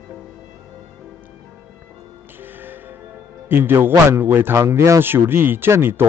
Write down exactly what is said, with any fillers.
因着阮为通领受你遮尔大